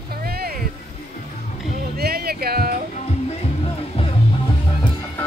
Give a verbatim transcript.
Parade. Oh, there you go.